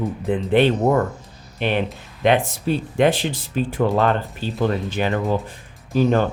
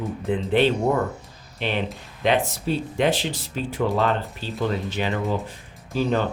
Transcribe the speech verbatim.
than they were. And that speak that should speak to a lot of people in general. You know,